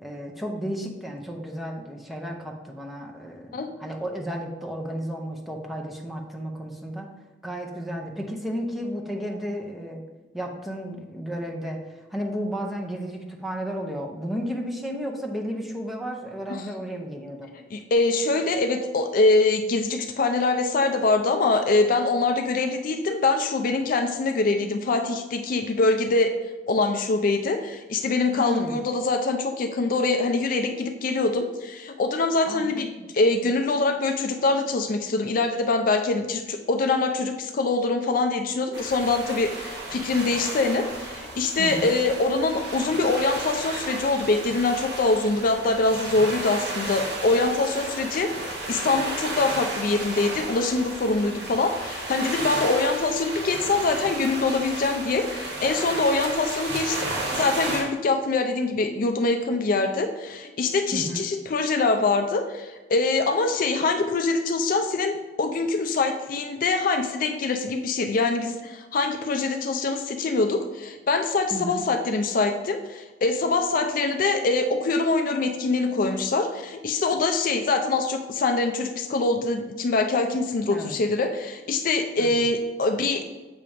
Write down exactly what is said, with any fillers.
Ee, çok değişikti yani çok güzel şeyler kattı bana. Ee, Hı? hani o özellikle organize olma işte o paylaşımı arttırma konusunda gayet güzeldi. Peki seninki bu TEGEV'de e, yaptığın görevde hani bu bazen gezici kütüphaneler oluyor. Bunun gibi bir şey mi yoksa belli bir şube var öğrenciler oraya mı geliyordu? E, şöyle evet o, e, gezici kütüphaneler vesaire de vardı ama e, ben onlarda görevli değildim. Ben şubenin kendisinde görevliydim. Fatih'teki bir bölgede olan bir şubeydi. İşte benim kaldığım Hmm. yurda da zaten çok yakında oraya hani yürüyerek gidip geliyordum. O dönem zaten Aa, hani bir çok iyiymiş. e, gönüllü olarak böyle çocuklarla çalışmak istiyordum. İleride de ben belki hani çocuk- o dönemler çocuk psikoloğu olurum falan diye düşünüyordum da sonradan tabii fikrim değişti hani. İşte Hı hı. e, oranın uzun bir oryantasyon süreci oldu. Beklediğimden çok daha uzundu ve hatta biraz da zorluydu aslında. Oryantasyon süreci İstanbul'un çok daha farklı bir yerindeydi. Ulaşımda sorumluydu falan. Hani dedim ben de oryantasyonu bir geçsem zaten gönüllü olabileceğim diye. En sonunda oryantasyonu geçtim. Zaten gönüllülük yaptığım yer dediğim gibi yurduma yakın bir yerdi. İşte Hı çeşit hı. çeşit projeler vardı. E, ama şey hangi projede çalışacağın senin o günkü müsaitliğinde hangisi denk gelirse gibi bir şeydi. Yani biz hangi projede çalışacağımızı seçemiyorduk. Ben de sadece Hı sabah hı. saatlerine müsaittim. E, sabah saatlerini de e, okuyorum oynuyorum etkinliğini koymuşlar. İşte o da şey zaten az çok senden çocuk psikoloğu olduğu için belki hakimsindir o tür Evet. şeylere. İşte Hı hı. e, bir